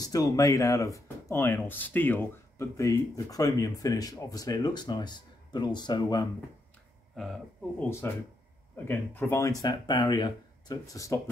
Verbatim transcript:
still made out of iron or steel, but the, the chromium finish, obviously it looks nice, but also, um, uh, also again, provides that barrier to, to stop the